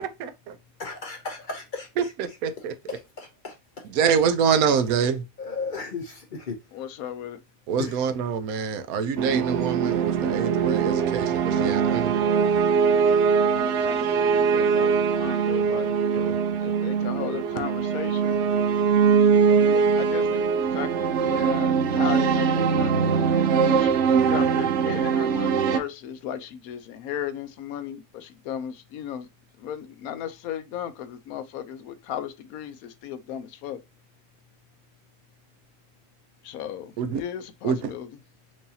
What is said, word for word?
Jay, what's going on, Jay? What's up with it? What's going on, man? Are you dating a woman with the eighth grade education, but she had money? If they can hold a conversation, I guess they can exactly how you versus like she just inheriting some money, but she dumb as, you know, not necessarily dumb, because it's motherfuckers with college degrees that's still dumb as fuck. So, would you, yeah, it's a possibility.